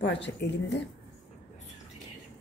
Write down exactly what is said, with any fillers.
Parça elimde.